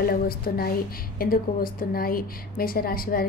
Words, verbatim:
వస్తున్నాయి, ఎందుకు వస్తున్నాయి? మేషరాశి వారి